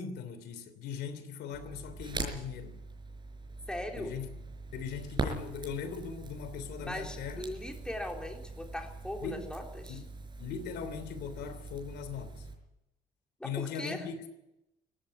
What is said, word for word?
muita notícia de gente que foi lá e começou a queimar dinheiro. Sério? Teve gente, teve gente que queimou. Eu lembro de uma pessoa da Mas minha terra. Mas literalmente botar fogo li, nas notas? Literalmente botar fogo nas notas. Mas e não por tinha quê? nem Pix.